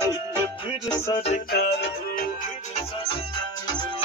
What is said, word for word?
फिर सरकार हो।